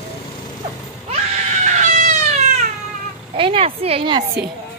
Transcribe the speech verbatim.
এই না আসি এই না আসি